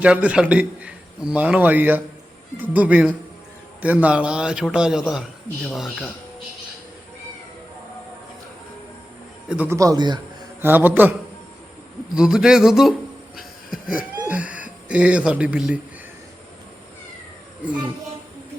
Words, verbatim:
ਚੜ੍ਹਦੀ ਸਾਡੀ ਮਾਣੋ ਆਈ ਆ ਦੁੱਧ ਪੀਣ ਤੇ ਨਾਲ ਆ ਛੋਟਾ ਜਿਹਾ ਤਾਂ ਜਵਾਕ ਆ ਇਹ ਦੁੱਧ ਪਾਲਦੀ ਆ। ਹਾਂ ਪੁੱਤ ਦੁੱਧ ਚਾਹੀਦਾ ਦੁੱਧ ਇਹ ਸਾਡੀ ਬਿੱਲੀ